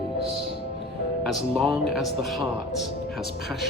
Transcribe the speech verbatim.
As long as the heart has passion